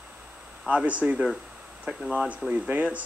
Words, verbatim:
Obviously, they're technologically advanced.